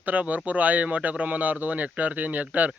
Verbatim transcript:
भरपूर आहे, मोठ्या प्रमाणावर दोन हेक्टर तीन हेक्टर